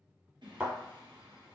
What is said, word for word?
(no speech)